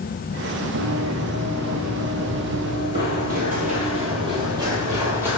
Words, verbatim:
(no speech)